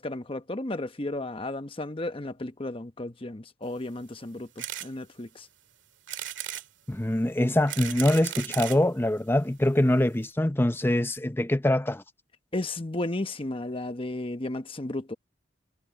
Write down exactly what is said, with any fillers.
Oscar a Mejor Actor, me refiero a Adam Sandler en la película de Uncut Gems o Diamantes en Bruto en Netflix. Esa no la he escuchado, la verdad, y creo que no la he visto. Entonces, ¿de qué trata? Es buenísima la de Diamantes en Bruto.